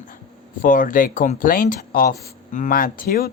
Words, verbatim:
For the complaint of Matthew